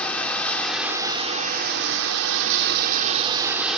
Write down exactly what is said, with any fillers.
(no speech)